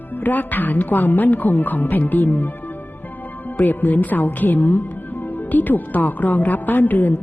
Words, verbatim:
รากฐานความมั่นคงของแผ่นดินเปรียบเหมือนเสาเข็มที่ถูกตอกรองรับบ้านเรือน